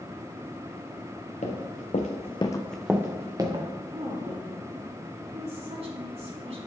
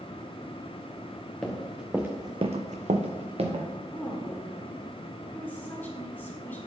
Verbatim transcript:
Oh, it's such an expression.